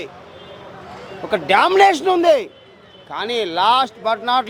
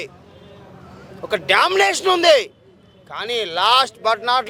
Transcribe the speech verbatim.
ఒక డామినేషన్ ఉంది. కానీ లాస్ట్ బట్ నాట్